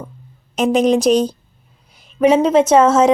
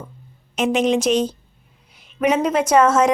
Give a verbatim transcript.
എന്തെങ്കിലും ചെയ്. വിളമ്പി വെച്ച ആഹാരം